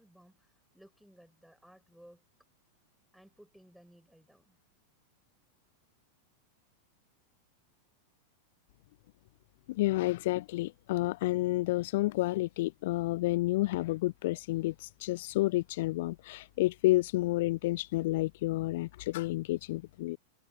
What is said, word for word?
album, looking at the artwork and putting the needle down. Yeah, exactly. Uh, and the sound quality, uh, when you have a good pressing, it's just so rich and warm. It feels more intentional, like you're actually engaging with the music.